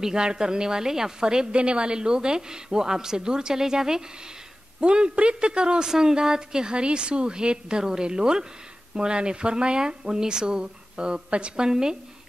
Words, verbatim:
बिगाड़ करने वाले या फरेब देने वाले लोग हैं वो आपसे दूर चले जावे। पुन प्रीत करो संगात के हरीसु हेत धरो रे लोल। मौला ने फरमाया उन्नीस सौ पचपन में